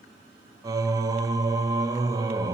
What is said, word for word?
Oh.